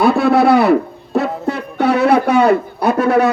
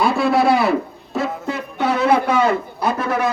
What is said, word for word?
আপনারাও প্রত্যেকটা এলাকায় আপনারা